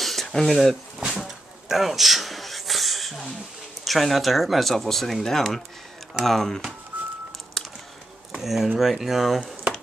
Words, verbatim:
I'm gonna, ouch, try not to hurt myself while sitting down. Um, and right now,